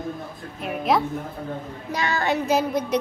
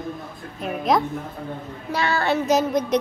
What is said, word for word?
There we go. Now I'm done with the